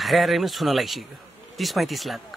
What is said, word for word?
हारे हारेमै सुन लागिसक्यो तीस पैंतीस लाख